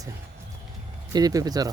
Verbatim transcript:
এই যে পেঁপে চারা,